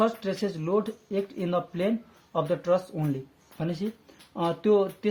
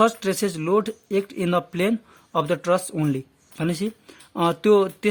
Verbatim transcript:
first traces load act in the plain of the truss only भनेपछि त्यो